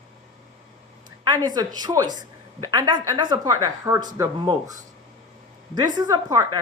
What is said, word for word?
And it's a choice. And, that, and that's the part that hurts the most. This is a part that